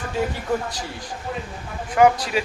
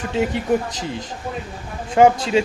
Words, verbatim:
ছুটে কি করছিস? সব ছিঁড়ে